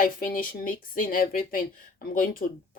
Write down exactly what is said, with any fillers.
I finish mixing everything, I'm going to